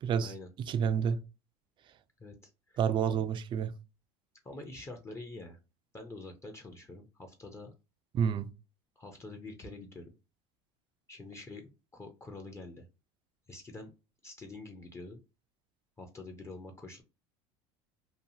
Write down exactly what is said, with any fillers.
Biraz Aynen. ikilemde. Evet. Darboğaz Ama olmuş gibi. ama iş şartları iyi ya. Ben de uzaktan çalışıyorum. Haftada Hımm. haftada bir kere gidiyorum. Şimdi şey ko- kuralı geldi. Eskiden istediğin gün gidiyordun. Haftada bir olmak koşul.